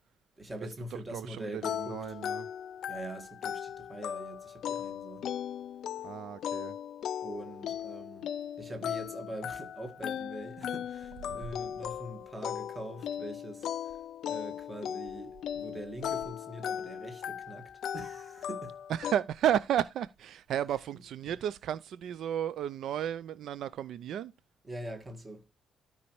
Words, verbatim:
Ich habe jetzt nur für das Modell geguckt. neun, ne? Ja, ja, es sind glaube ich die Dreier jetzt. Ich habe die Einser. Ah, okay. Und ähm, ich habe mir jetzt aber auch bei eBay äh, noch ein Paar gekauft, welches äh, quasi, wo der linke funktioniert, aber der rechte knackt. Hey, aber funktioniert das? Kannst du die so äh, neu miteinander kombinieren? Ja, ja, kannst du.